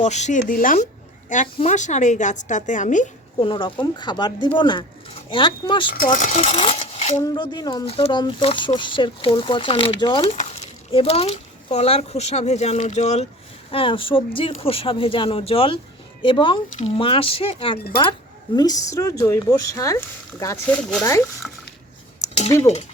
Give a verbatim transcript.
বসিয়ে দিলাম। এক মাস আর এই গাছটাতে আমি কোনো রকম খাবার দিব না। এক মাস পর থেকে পনেরো দিন অন্তর অন্তর সর্ষের খোল পচানো জল এবং কলার খোসা ভেজানো জল, সবজির খোসা ভেজানো জল এবং মাসে একবার মিশ্র জৈব সার গাছের গোড়ায় দিব।